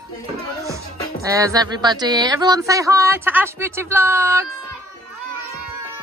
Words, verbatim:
There's everybody. Everyone say hi to Ash Beauty Vlogs.